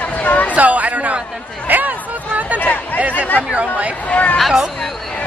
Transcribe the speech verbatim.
So I don't know. Yeah, so it's more authentic. Is it from your own life? Absolutely.